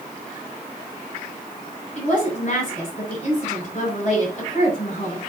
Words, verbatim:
It was at Damascus that the incident above related occurred to Muhammad.